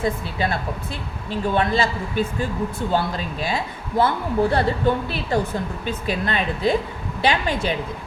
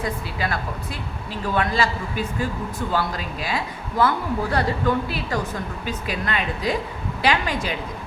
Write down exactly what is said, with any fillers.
Return account. C நீங்கள் one lakh ருபீஸ்க்கு goods வாங்குறீங்க, வாங்கும்போது அது டுவெண்ட்டி தௌசண்ட் ருபீஸ்க்கு என்ன ஆகிடுது, டேமேஜ் ஆகிடுது.